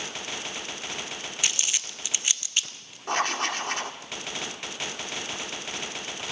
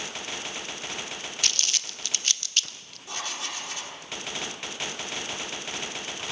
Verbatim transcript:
(no speech)